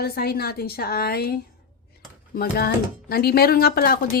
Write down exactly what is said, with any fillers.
Lasahin natin siya ay magahan. Nandi, meron nga pala ako dito.